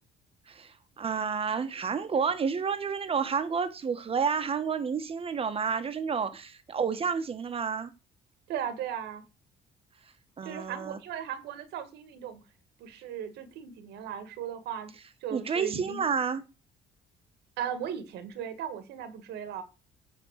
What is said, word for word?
啊，韩国，你是说就是那种韩国组合呀，韩国明星那种吗？就是那种偶像型的吗？对啊，对啊，就是韩国，嗯，因为韩国的造星运动不是就近几年来说的话，就你追星是已经吗？呃，我以前追，但我现在不追了。